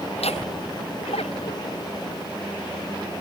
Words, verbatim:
(no speech)